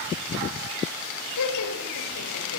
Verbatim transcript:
(no speech)